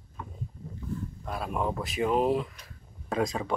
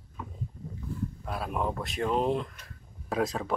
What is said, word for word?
para maubos yung reservoir.